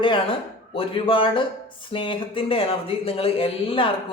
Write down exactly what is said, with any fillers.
ഇവിടെയാണ് ഒരുപാട് സ്നേഹത്തിൻ്റെ എനർജി നിങ്ങൾ എല്ലാവർക്കും